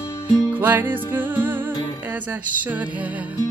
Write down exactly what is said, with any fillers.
quite as good as I should have.